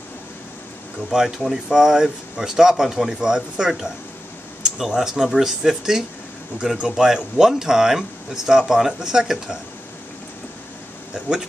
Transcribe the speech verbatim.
Go by twenty-five, or stop on twenty-five the third time. The last number is fifty. We're going to go by it one time and stop on it the second time. At which